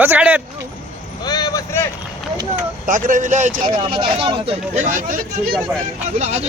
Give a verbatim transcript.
बस गाड्यात टाकरे विलायची तुला